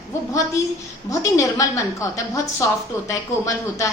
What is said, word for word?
वो बहुत ही बहुत ही निर्मल मन का होता है, बहुत सॉफ्ट होता है, कोमल होता